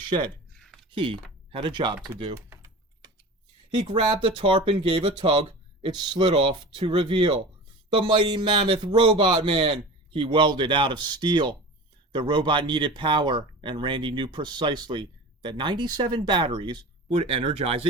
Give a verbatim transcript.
shed. He had a job to do. He grabbed the tarp and gave a tug. It slid off to reveal the mighty mammoth Robot Man. He welded out of steel. The robot needed power, and Randy knew precisely that ninety-seven batteries would energize it.